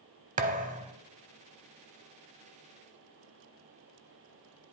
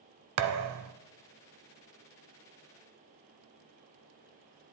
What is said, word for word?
(no speech)